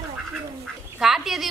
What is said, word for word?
காட்டியது